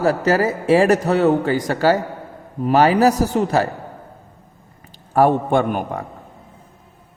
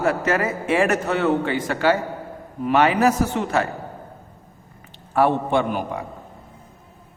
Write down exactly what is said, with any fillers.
અત્યારે એડ થયો એવું કહી શકાય. માઇનસ શું થાય? આ ઉપરનો ભાગ.